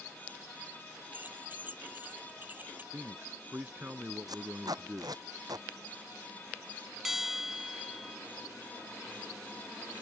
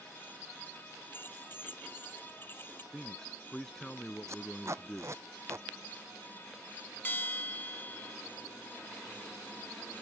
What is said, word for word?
Phoenix, please tell me what we're going to do.